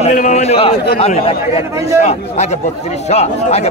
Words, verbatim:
আগে বত্রিশশো আগে